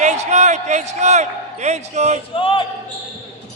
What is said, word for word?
Genç gol, genç gol, genç gol.